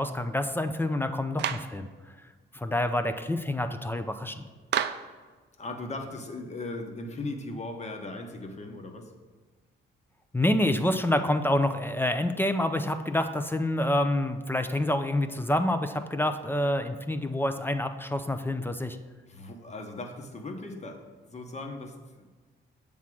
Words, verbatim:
Ausgang, das ist ein Film und dann kommt noch ein Film. Von daher war der Cliffhanger total überraschend. Ah, du dachtest, äh, Infinity War wäre der einzige Film, oder was? Nee, nee, ich wusste schon, da kommt auch noch äh, Endgame, aber ich habe gedacht, das sind, ähm, vielleicht hängen sie auch irgendwie zusammen, aber ich habe gedacht, äh, Infinity War ist ein abgeschlossener Film für sich. Also dachtest du wirklich, da, sozusagen, dass